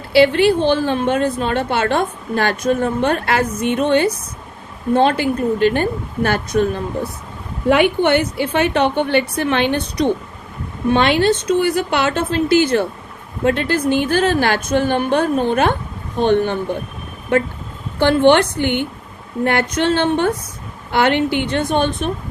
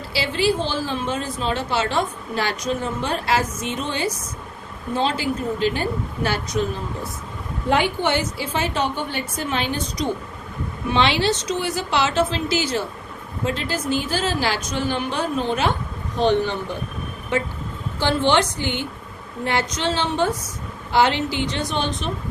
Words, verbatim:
Every whole number is not a part of natural number, as zero is not included in natural numbers. Likewise, if I talk of, let's say, minus two. Minus two is a part of integer, but it is neither a natural number nor a whole number. But conversely, natural numbers are integers also.